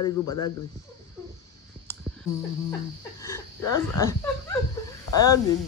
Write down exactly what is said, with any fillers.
Ibu badagri. That's I. I am in.